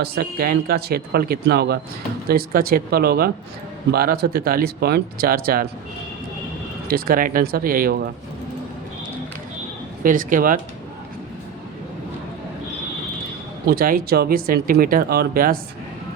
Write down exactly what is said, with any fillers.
Can का क्षेत्रफल कितना होगा, तो इसका क्षेत्रफल होगा बारह सौ तैंतालीस पॉइंट चार चार, तो इसका राइट आंसर यही होगा। फिर इसके बाद ऊंचाई चौबीस सेंटीमीटर और व्यास